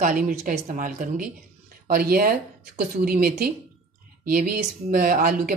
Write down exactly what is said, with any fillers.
काली मिर्च का इस्तेमाल करूँगी और यह कसूरी मेथी, ये भी इस आलू के